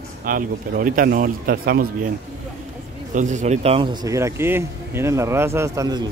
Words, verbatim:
algo, pero ahorita no, ahorita estamos bien. Entonces ahorita vamos a seguir aquí. Miren la raza, están desgustados.